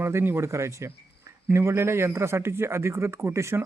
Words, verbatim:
मला ते निवड करायची आहे. निवडलेल्या यंत्रासाठीचे अधिकृत कोटेशन